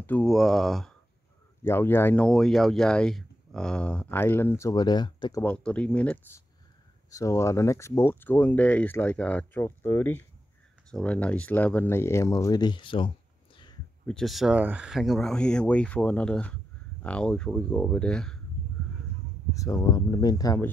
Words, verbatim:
to uh, Yao Yai Noi, Yao Yai uh, islands over there. Take about thirty minutes. So uh, the next boat going there is like uh, twelve thirty. So right now it's eleven A M already. So we just uh, hang around here, wait for another hour before we go over there. So um, in the meantime, we